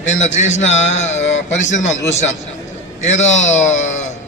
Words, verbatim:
నిన్న చేసిన పరిస్థితి మనం చూసాం. ఏదో